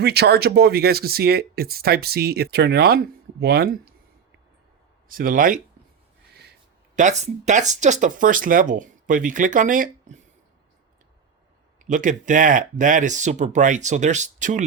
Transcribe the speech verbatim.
rechargeable. If you guys can see it, it's type C. It turn it on. One. See the light? That's that's just the first level. But if you click on it, look at that. That is super bright. So there's two